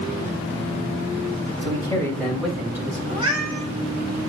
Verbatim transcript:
So he carried them with him to this point.